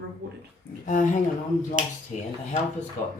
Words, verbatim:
rewarded. Uh, hang on, I'm lost here. The helper's got